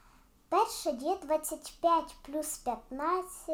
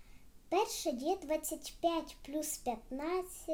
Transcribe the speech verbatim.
перше є двадцять п'ять плюс п'ятнадцять.